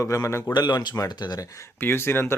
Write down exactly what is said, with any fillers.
ಪ್ರೋಗ್ರಾಮನ್ನು ಕೂಡ ಲಾಂಚ್ ಮಾಡ್ತಿದ್ದಾರೆ. P U C ನಂತರ